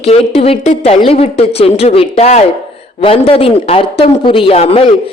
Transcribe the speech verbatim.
கேட்டுவிட்டு தள்ளிவிட்டு சென்று விட்டால் வந்ததின் அர்த்தம் புரியாமல்